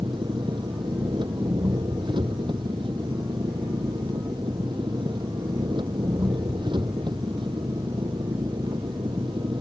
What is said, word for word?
(no speech)